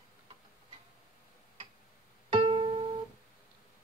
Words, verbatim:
(no speech)